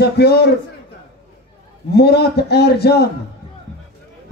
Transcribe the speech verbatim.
Yapıyor Murat Ercan.